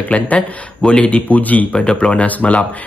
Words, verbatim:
Kelantan boleh dipuji pada perlawanan semalam.